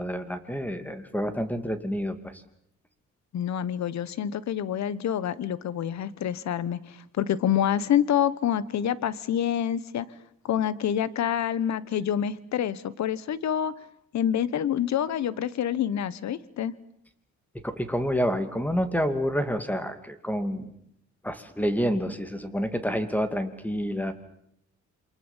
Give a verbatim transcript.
De verdad que fue bastante entretenido, pues. No, amigo, yo siento que yo voy al yoga y lo que voy es a estresarme, porque como hacen todo con aquella paciencia, con aquella calma, que yo me estreso. Por eso yo, en vez del yoga, yo prefiero el gimnasio, ¿viste? ¿Y, co- y cómo ya va? ¿Y cómo no te aburres? O sea, que con as- leyendo, si se supone que estás ahí toda tranquila.